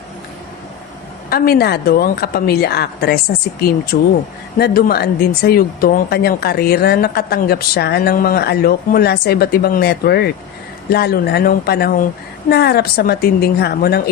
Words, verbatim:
Aminado ang kapamilya actress na si Kim Chiu na dumaan din sa yugto ang kanyang karir na nakatanggap siya ng mga alok mula sa iba't ibang network, lalo na noong panahong naharap sa matinding hamon ng